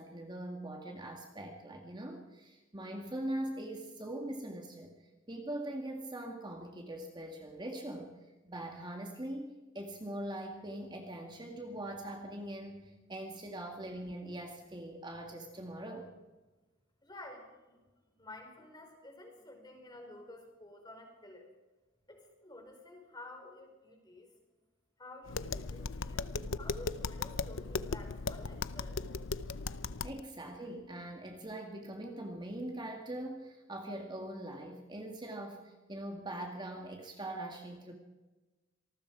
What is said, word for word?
another important aspect. Like, you know, mindfulness is so misunderstood. People think it's some complicated spiritual ritual, but honestly, it's more like paying attention to what's happening in instead of living in yesterday or just tomorrow. Right. Mindfulness isn't sitting in a lotus pose on a cliff. It's noticing how your teeth is, how you breathe, how your mind slowly transfer environment. Exactly, and it's like becoming the main character of your own life instead of, you know, background extra rushing through.